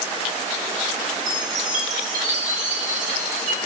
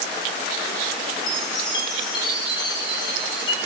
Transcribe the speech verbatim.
(no speech)